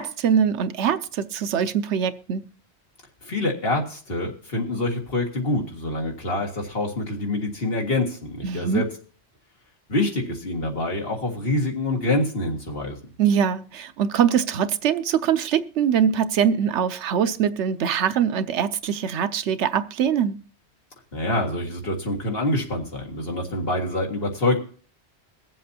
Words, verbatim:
Ärztinnen und Ärzte zu solchen Projekten? Viele Ärzte finden solche Projekte gut, solange klar ist, dass Hausmittel die Medizin ergänzen, nicht Mhm. ersetzen. Wichtig ist ihnen dabei, auch auf Risiken und Grenzen hinzuweisen. Ja, und kommt es trotzdem zu Konflikten, wenn Patienten auf Hausmitteln beharren und ärztliche Ratschläge ablehnen? Naja, solche Situationen können angespannt sein, besonders wenn beide Seiten überzeugt